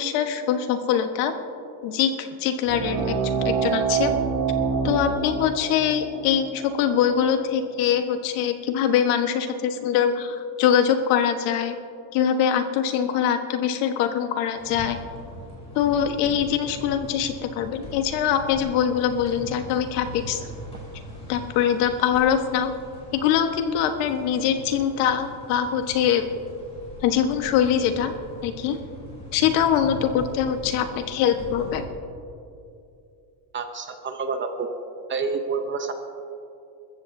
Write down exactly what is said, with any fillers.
বিশ্বাস ও সফলতা জিগ জিগলারের একজন একজন আছে। তো আপনি হচ্ছে এই সকল বইগুলো থেকে হচ্ছে কিভাবে মানুষের সাথে সুন্দর যোগাযোগ করা যায়, কিভাবে আত্মশৃঙ্খলা, আত্মবিশ্বাস গঠন করা যায়। তো এই জিনিসগুলো হচ্ছে শিখতে পারবেন। এছাড়াও আপনি যে বইগুলো বললেন যে অ্যাটমিক হ্যাবিটস, তারপরে দ্য পাওয়ার অফ নাও, এগুলোও কিন্তু আপনার নিজের চিন্তা বা হচ্ছে জীবনশৈলী যেটা আর কি, সেটাও উন্নত করতে হচ্ছে আপনাকে হেল্প করবে। আচ্ছা, ধন্যবাদ আপু। এই বইগুলো